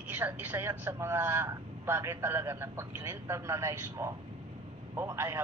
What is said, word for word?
isa, isa yan sa mga bagay talaga na pag in-internalize mo, oh, I have